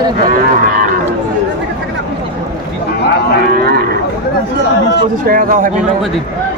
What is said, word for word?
বিশ পঁচিশ টাকা দাও হ্যাপি